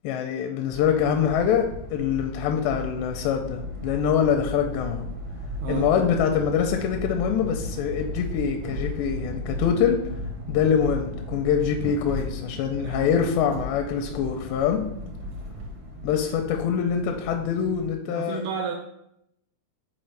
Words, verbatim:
يعني بالنسبة لك أهم حاجة الامتحان بتاع السات ده، لأن هو اللي هيدخلك جامعة. اه. المواد بتاعة المدرسة كده كده مهمة، بس الجي بي اي كجي بي اي يعني كتوتل، ده اللي مهم تكون جايب جي بي اي كويس عشان هيرفع معاك السكور، فاهم؟ بس فانت كل اللي انت بتحدده ان انت. مفيش قاعدة.